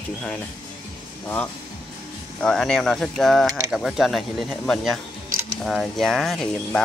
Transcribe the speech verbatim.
trừ hai này. Đó. Rồi anh em nào thích uh, hai cặp cá chân này thì liên hệ mình nha. À, giá thì báo